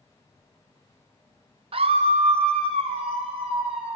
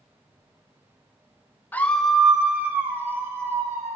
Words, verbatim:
(no speech)